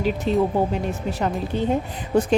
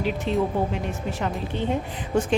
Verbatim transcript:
थी वो वो मैंने इसमें शामिल की है। उसके